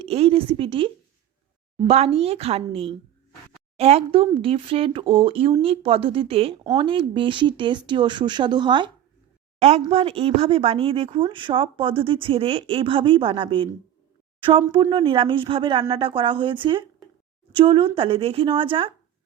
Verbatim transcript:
এই রেসিপিটি বানিয়ে খাননি। একদম ডিফারেন্ট ও ইউনিক পদ্ধতিতে অনেক বেশি টেস্টি ও সুস্বাদু হয়। একবার এইভাবে বানিয়ে দেখুন, সব পদ্ধতি ছেড়ে এইভাবেই বানাবেন। সম্পূর্ণ নিরামিষভাবে রান্নাটা করা হয়েছে। চলুন তাহলে দেখে নেওয়া যাক।